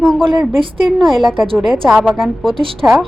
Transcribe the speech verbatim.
মঙ্গলের বিস্তীর্ণ এলাকা জুড়ে চা বাগান প্রতিষ্ঠা